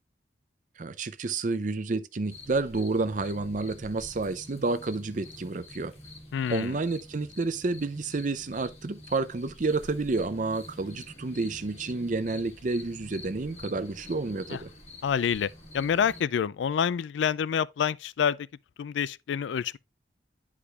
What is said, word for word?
Ya, açıkçası yüz yüze etkinlikler doğrudan hayvanlarla temas sayesinde daha kalıcı bir etki bırakıyor. Hımm. Online etkinlikler ise bilgi seviyesini arttırıp farkındalık yaratabiliyor ama kalıcı tutum değişimi için genellikle yüz yüze deneyim kadar güçlü olmuyor Eh, tabii. hâliyle. Ya, merak ediyorum, online bilgilendirme yapılan kişilerdeki tutum değişikliğini ölçmek